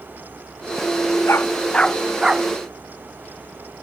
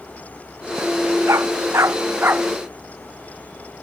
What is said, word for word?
(no speech)